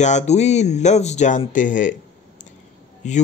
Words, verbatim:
जादुई लफ्ज़ जानते हैं।